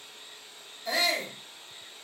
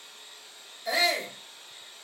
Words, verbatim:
Hey!